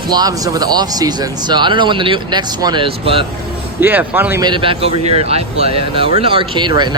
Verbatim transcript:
vlogs over the off season, so I don't know when the new next one is, but yeah, finally made it back over here at iPlay, and uh, we're in the arcade right